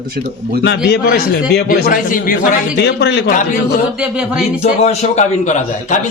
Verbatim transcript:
বিয়ে পড়াইছিলেন বিয়ে পড়াইছি বিয়ে পড়াইলে বৃদ্ধ বয়সেও কাবিন করা যায়।